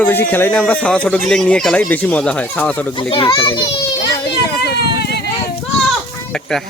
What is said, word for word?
বেশি খেলাই না আমরা, ছাওয়া ছোট গিলে নিয়ে খেলাই বেশি মজা হয়, ছাওয়া ছোট গিলে নিয়ে খেলাই না একটা